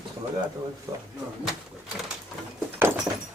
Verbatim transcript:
Magagato, ito.